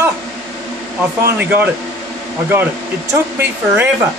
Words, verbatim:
Oh, I finally got it. I got it. It took me forever.